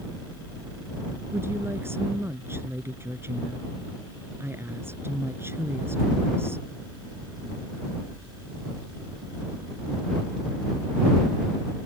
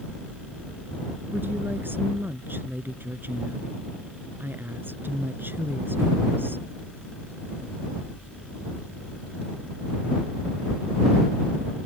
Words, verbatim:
Would you like some lunch, Lady Georgina? I asked in my chilliest voice.